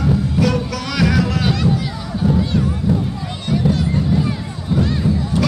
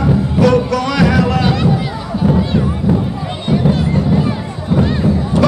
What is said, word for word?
vou com ela.